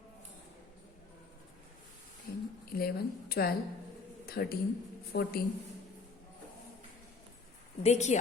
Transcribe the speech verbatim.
Eleven, twelve, thirteen, fourteen. देखिए